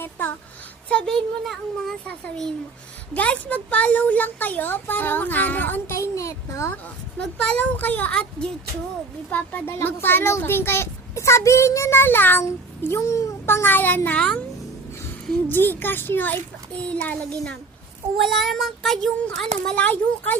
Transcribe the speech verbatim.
Ito, sabihin mo na ang mga sasabihin mo. Guys, mag-follow lang kayo para oh, makaroon kayo neto. Mag-follow kayo at YouTube. Ipapadala mag ko sa Mag-follow din kayo. Sabihin nyo na lang yung pangalan ng Gcash nyo ilalagay namin. O wala naman kayong ano, malayo kayo.